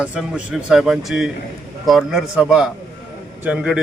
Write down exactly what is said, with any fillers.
हसन मुश्रीफ साहेबांची कॉर्नर सभा चंदगड